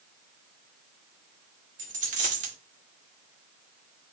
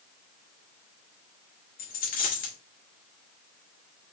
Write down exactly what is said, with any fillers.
(no speech)